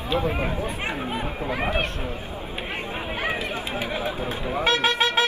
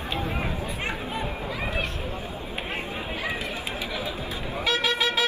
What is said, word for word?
Новий вопрос, около Мараша,